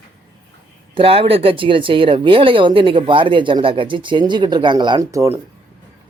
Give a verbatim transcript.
திராவிட கட்சிகளை செய்கிற வேலையை வந்து இன்றைக்கி பாரதிய ஜனதா கட்சி செஞ்சுக்கிட்டு இருக்காங்களான்னு தோணும்.